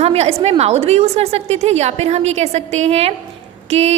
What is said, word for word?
हम इसमें माउथ भी यूज़ कर सकते थे, या फिर हम ये कह सकते हैं कि